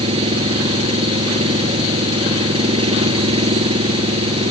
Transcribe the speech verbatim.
(no speech)